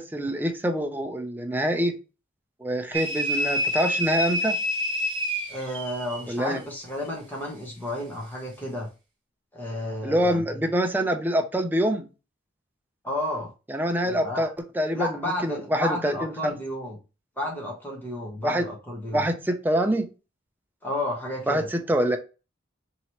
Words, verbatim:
بس ال يكسبوا النهائي وخير بإذن الله. أنت تعرفش النهائي إمتى آه مش والّا عارف إيه؟ بس غالبًا كمان أسبوعين أو حاجة كده اللي هو م آآ بيبقى مثلًا قبل الأبطال بيوم؟ آه، يعني هو نهائي بع الأبطال تقريبًا لأ بعد ممكن ال واحد بعد وتلاتين الأبطال خمسة بيوم، بعد الأبطال بيوم، بعد واحد الأبطال بيوم. واحد ستة يعني؟ آه، حاجة واحد كده. ستة والّا إيه؟